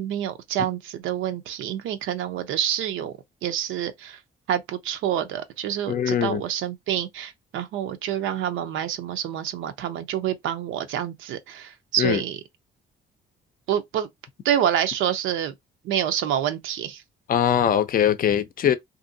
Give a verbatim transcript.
没有这样子的问题，因为可能我的室友也是还不错的，就是知道嗯我生病，然后我就让他们买什么什么什么，他们就会帮我这样子，所嗯以不不对我来说是没有什么问题。啊，OK OK，确